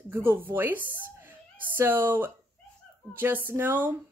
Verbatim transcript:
Google Voice. So just know